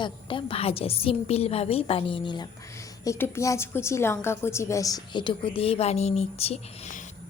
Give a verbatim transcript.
একটা ভাজা সিম্পলভাবেই বানিয়ে নিলাম। একটু পেঁয়াজ কুচি, লঙ্কা কুচি, ব্যাস এটুকু দিয়েই বানিয়ে নিচ্ছি।